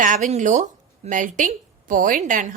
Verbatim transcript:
having low melting point and